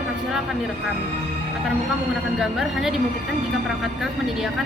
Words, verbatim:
hasilnya akan direkam. Tatap muka menggunakan gambar hanya dimungkinkan jika perangkat kelas menyediakan